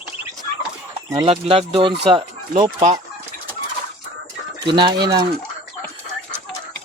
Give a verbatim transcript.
nalaglag doon sa lupa, kinain ng